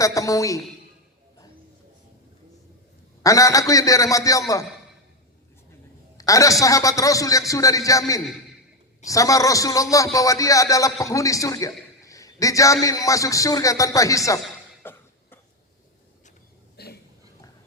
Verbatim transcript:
kita temui. Anak-anakku yang dirahmati Allah, ada sahabat Rasul yang sudah dijamin sama Rasulullah bahwa dia adalah penghuni surga, dijamin masuk surga tanpa hisab.